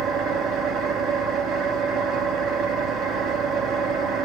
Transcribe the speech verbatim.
(no speech)